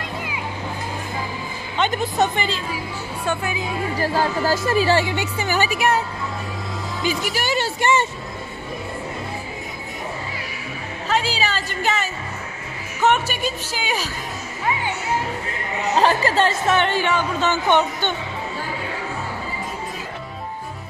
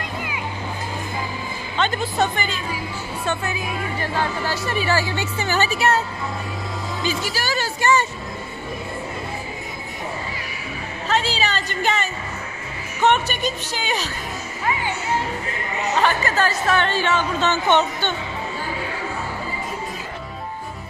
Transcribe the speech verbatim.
Hadi bu safari, safariye gireceğiz arkadaşlar. İra girmek istemiyor. Hadi gel. Biz gidiyoruz, gel. Hadi İra'cığım gel. Korkacak hiçbir şey yok. Arkadaşlar İra buradan korktu.